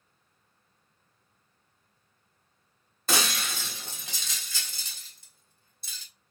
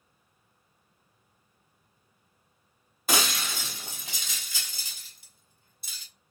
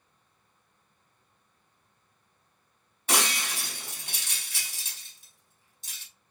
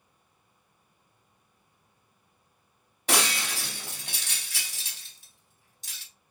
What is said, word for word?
(no speech)